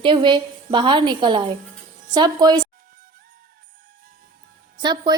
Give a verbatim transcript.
वे बाहर निकल आए। सब कोई सब कोई